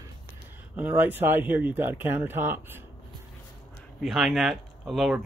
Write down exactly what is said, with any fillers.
On the right side here, you've got countertops. Behind that, a lower